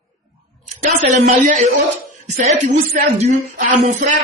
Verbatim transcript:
Quand c'est les Maliens et autres, c'est eux qui vous servent du, à mon frère,